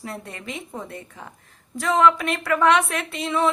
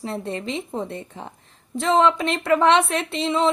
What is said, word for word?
ने देवी को देखा, जो अपनी प्रभा से तीनों